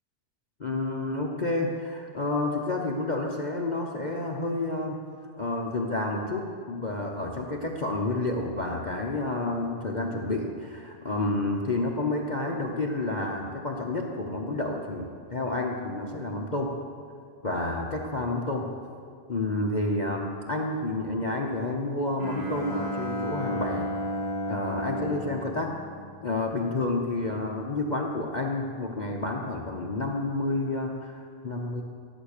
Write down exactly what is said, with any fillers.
Ừm, ô Ờ, thực ra thì con đậu nó sẽ nó sẽ hơi ờ, ờ, rườm rà một chút và ở trong cái cách chọn nguyên liệu và cái ờ, thời gian chuẩn bị. Ừm, thì nó có mấy cái, đầu tiên là cái quan trọng nhất của món bún đậu thì theo anh thì nó sẽ là mắm tôm và cách pha mắm tôm. Ừm, thì ờ, anh thì nhà nhà anh thì hay mua mắm tôm ở trên chỗ hàng bè. Ờ, anh sẽ đưa cho em contact tác. Ờ, bình thường thì ờ, như quán của anh một ngày bán khoảng tầm năm mươi uh, năm mươi